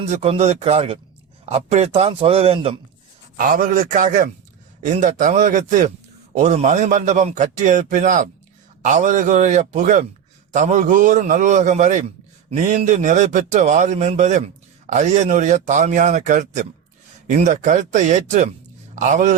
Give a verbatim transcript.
கொண்டிருக்கிறார்கள். அப்படித்தான் சொல்ல வேண்டும். அவர்களுக்காக இந்த தமிழகத்தில் ஒரு மணிமண்டபம் கட்டி எழுப்பினால் அவர்களுடைய புகழ் தமிழ் கூறும் நல்லுலகம் வரை நீண்டு நிலை பெற்று வாழும் என்பது அரியனுடைய தாழ்மையான கருத்து. இந்த கருத்தை ஏற்று அவர்கள்